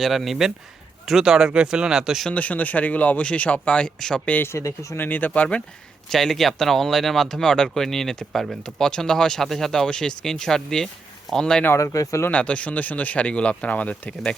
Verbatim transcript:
যারা নেবেন দ্রুত অর্ডার করে ফেলুন। এত সুন্দর সুন্দর শাড়িগুলো অবশ্যই শপে শপে এসে দেখে শুনে নিতে পারবেন। চাইলে কি আপনারা অনলাইনের মাধ্যমে অর্ডার করে নিয়ে নিতে পারবেন। তো পছন্দ হওয়ার সাথে সাথে অবশ্যই স্ক্রিনশট দিয়ে অনলাইনে অর্ডার করে ফেলুন এত সুন্দর সুন্দর শাড়িগুলো আপনারা আমাদের থেকে দেখেন।